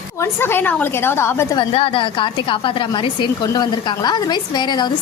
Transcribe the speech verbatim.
once again அவங்களுக்கு ஏதாவது ஆபத்து வந்து அதை கார்த்திக் காப்பாற்றுற மாதிரி சீன் கொண்டு வந்திருக்காங்களா, அதர்வைஸ் வேறு ஏதாவது